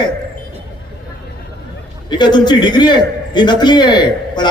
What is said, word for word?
ही काय तुमची डिग्री आहे, ही नकली आहे. पण